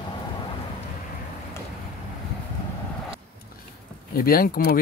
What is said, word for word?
Et bien, como